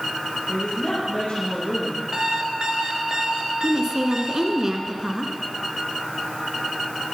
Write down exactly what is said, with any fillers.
There is not much more room. You may say that of any man, Papa.